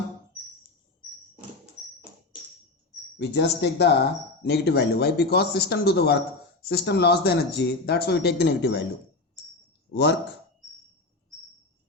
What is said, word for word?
we just take the negative value. Why? Because system do the work, system lost the energy, that's why we take the negative value. Work